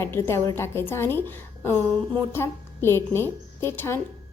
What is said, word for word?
batter त्यावर टाकायचं आणि मोठ्या प्लेटने ते छान